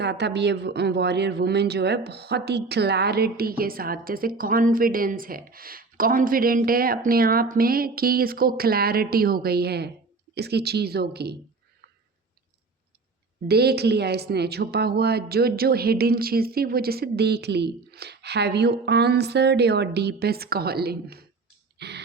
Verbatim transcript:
साथ अब ये वॉरियर वुमेन जो है बहुत ही क्लैरिटी के साथ, जैसे कॉन्फिडेंस है, कॉन्फिडेंट है अपने आप में कि इसको क्लैरिटी हो गई है इसकी चीज़ों की, देख लिया इसने छुपा हुआ जो जो हिडन चीज़ थी वो जैसे देख ली। Have you answered your deepest calling,